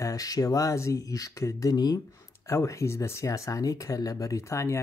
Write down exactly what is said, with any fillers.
شێوازی ئیشکردنی ئەو حیزبە سیاسانەی کە لە بەریتانیا